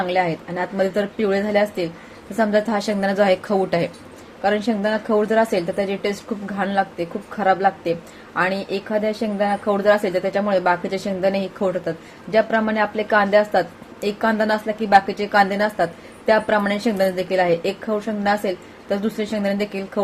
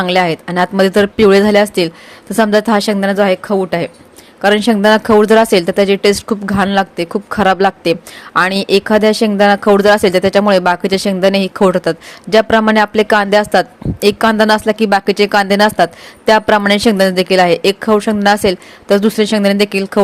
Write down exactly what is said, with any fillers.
चांगल्या आहेत आणि आतमध्ये जर पिवळे झाले असतील तर समजा हा शेंगदाणा जो आहे खवूट आहे. कारण शेंगदाणा खवूट जर असेल तर त्याची टेस्ट खूप घाण लागते, खूप खराब लागते. आणि एखाद्या शेंगदाणा खवूट जर असेल तर त्याच्यामुळे बाकीचे शेंगदाणेही खवूट होतात. ज्याप्रमाणे आपले कांदे असतात, एक कांदा नसला की बाकीचे कांदे नसतात, त्याप्रमाणे शेंगदाणे देखील आहे. एक खवूट शेंगदाणा असेल तर दुसरे शेंगदाणे देखील खवूट